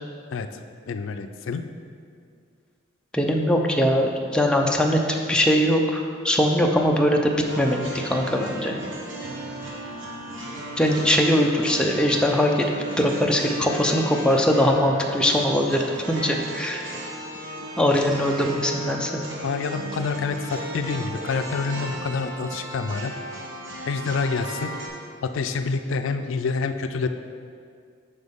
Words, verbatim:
Evet, benim öyleydi. Senin? Benim yok ya. Yani alternatif bir şey yok. Son yok ama böyle de bitmemeliydi kanka bence. Yani şeyi öldürse, ejderha gelip, Dracarys gelip kafasını koparsa daha mantıklı bir son olabilir bence. Arya'nın öldürmesindense. Aa, ya da bu kadar evet dediğin gibi karakter önünde bu kadar alışık madem. Ejderha gelsin. Ateşle birlikte hem iyileri hem kötüleri